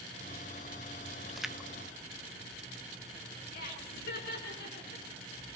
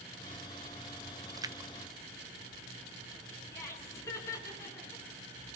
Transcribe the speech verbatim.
Yes.